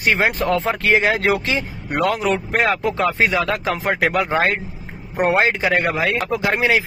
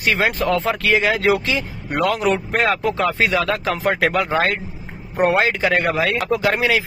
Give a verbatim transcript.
Events offer किए गए जो कि लॉन्ग रूट पे आपको काफी ज्यादा कंफर्टेबल राइड प्रोवाइड करेगा भाई। आपको गर्मी नहीं